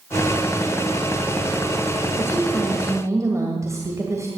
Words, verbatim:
The two friends remained alone to speak of the future.